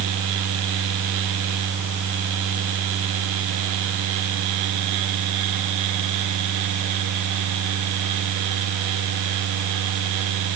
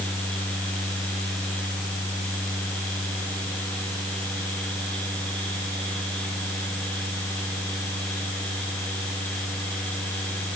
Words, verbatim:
(no speech)